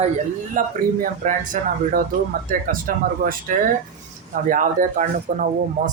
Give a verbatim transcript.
ಎಲ್ಲ ಪ್ರೀಮಿಯಂ ಬ್ರ್ಯಾಂಡ್ಸೇ ನಾವು ಇಡೋದು, ಮತ್ತು ಕಸ್ಟಮರ್ಗೂ ಅಷ್ಟೇ ನಾವು ಯಾವುದೇ ಕಾರಣಕ್ಕೂ ನಾವು ಮೋಸ